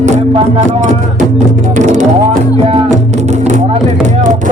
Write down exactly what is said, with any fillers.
Pangalawa, Oasia, Orale